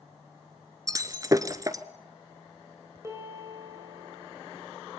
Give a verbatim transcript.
(no speech)